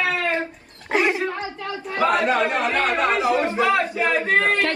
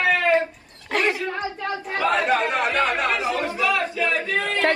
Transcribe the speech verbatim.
لا لا لا لا لا